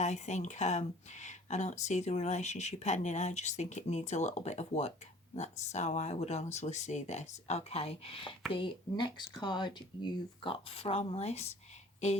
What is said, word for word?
I think um, I don't see the relationship ending. I just think it needs a little bit of work. That's how I would honestly see this. Okay, the next card you've got from this is